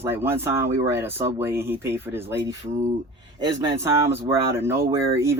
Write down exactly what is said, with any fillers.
Like one time we were at a Subway and he paid for this lady food. It's been times where out of nowhere, even